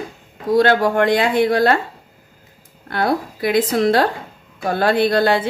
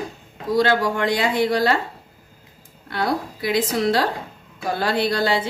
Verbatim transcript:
पूरा बहलिया हो गला आउ केड़ी सुंदर कलर हो गला जे